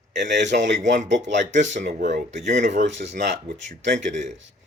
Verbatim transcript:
And there's only one book like this in the world. The universe is not what you think it is.